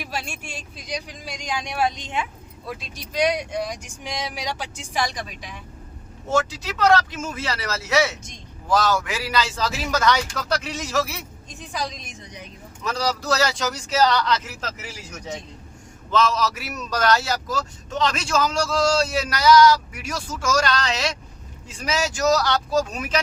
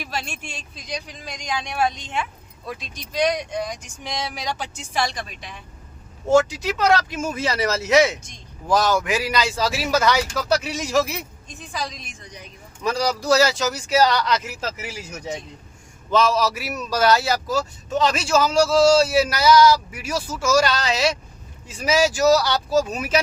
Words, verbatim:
बनी थी एक फीचर फिल्म मेरी आने वाली है ओटीटी पे, जिसमें मेरा पच्चीस साल का बेटा है। ओटीटी पर आपकी मूवी आने वाली है जी? वाह, वेरी नाइस, अग्रिम बधाई। कब तक रिलीज होगी? इसी साल रिलीज हो जाएगी वो, मतलब दो हज़ार चौबीस के आखिरी तक रिलीज हो जाएगी। वाह, अग्रिम बधाई आपको। तो अभी जो हम लोग ये नया वीडियो शूट हो रहा है, इसमें जो आपको भूमिका